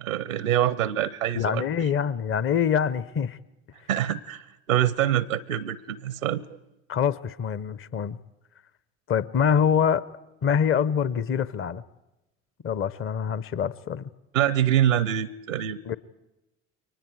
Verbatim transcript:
آآ اللي هي واخدة ال الحيّز يعني الأكبر. إيه يعني، يعني إيه يعني؟ طَب استنى أتأكد لك من السؤال. خلاص مش مهم، مش مهم. طيب ما هو ما هي أكبر جزيرة في العالم؟ يالّا عشان أنا هامشي بعد السؤال ده. لأ دي جرينلاند دي تقريبًا.